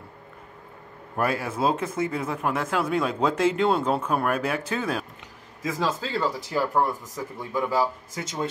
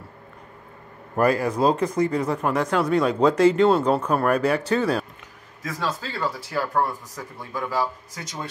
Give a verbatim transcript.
Right? As locusts leap, it is electron. That sounds to me like what they doing going to come right back to them. This is not speaking about the T I program specifically, but about situations